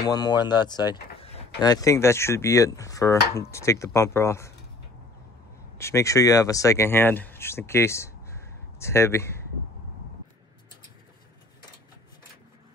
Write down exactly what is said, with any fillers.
One more on that side. And I think that should be it for to take the bumper off. Just make sure you have a second hand, just in case it's heavy.